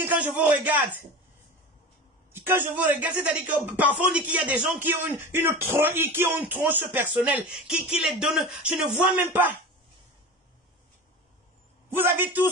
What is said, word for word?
Quand je vous regarde, quand je vous regarde, c'est-à-dire que parfois on dit qu'il y a des gens qui ont une, une, tronche, qui ont une tronche personnelle, qui, qui les donnent, je ne vois même pas. Vous avez tous